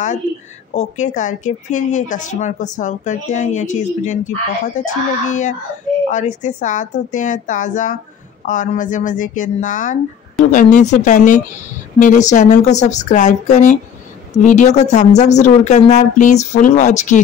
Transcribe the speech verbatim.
बाद ओके करके फिर ये कस्टमर को सर्व करते हैं। ये चीज़ मुझे इनकी बहुत अच्छी लगी है। और इसके साथ होते हैं ताज़ा और मज़े मज़े के नान। शुरू करने से पहले मेरे चैनल को सब्सक्राइब करें, वीडियो को थम्स अप ज़रूर करना और प्लीज़ फुल वॉच कीजिए।